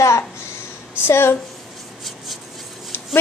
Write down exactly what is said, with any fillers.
that. So